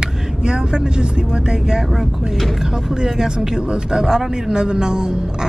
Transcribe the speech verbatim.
Yeah, I'm finna just see what they got real quick. Hopefully they got some cute little stuff. I don't need another gnome. I